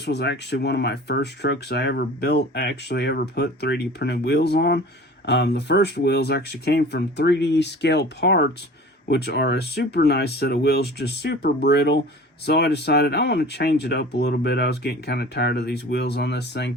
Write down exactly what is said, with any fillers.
This was actually one of my first trucks I ever built, actually ever put three D printed wheels on. Um, the first wheels actually came from three D scale parts, which are a super nice set of wheels, just super brittle. So I decided I want to change it up a little bit. I was getting kind of tired of these wheels on this thing.